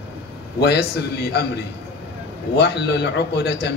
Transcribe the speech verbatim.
ويسر لي أمري واحلل عقدة